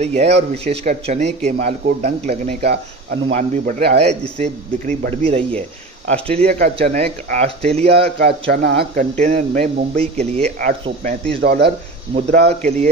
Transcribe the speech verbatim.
यह और विशेषकर चने के माल को डंक लगने का अनुमान भी बढ़ रहा है, जिससे बिक्री बढ़ भी रही है। ऑस्ट्रेलिया का चने ऑस्ट्रेलिया का चना कंटेनर में मुंबई के लिए आठ सौ पैंतीस डॉलर, मुद्रा के लिए